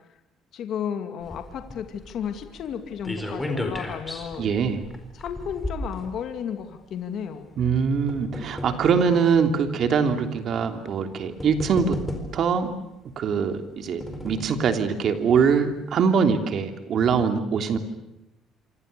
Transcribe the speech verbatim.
지금 어, 아파트 대충 한 십 층 높이 These are 정도까지 window taps. 올라가면 예. 삼 분 좀 안 걸리는 것 같기는 해요. 음, 아, 그러면은 그 계단 오르기가 뭐 이렇게 일 층부터 그 이제 위층까지 이렇게 올, 한 번 이렇게 올라온, 오시는